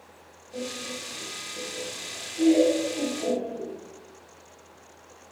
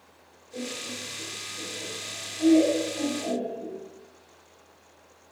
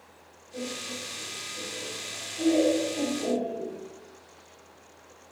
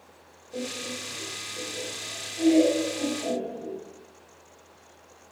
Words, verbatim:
(no speech)